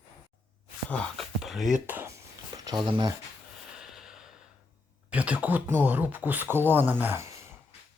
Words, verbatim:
Так, привіт. Почали ми п'ятикутну грубку з колонами.